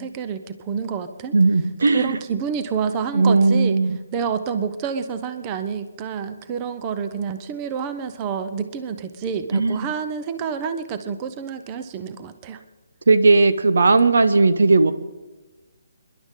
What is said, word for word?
세계를 이렇게 보는 것 같은 음. 그런 기분이 좋아서 한 거지 음. 내가 어떤 목적이 있어서 한 게 아니니까 그런 거를 그냥 취미로 하면서 느끼면 되지라고 음. 하는 생각을 하니까 좀 꾸준하게 할 수 있는 것 같아요. 되게 그 마음가짐이 되게 뭐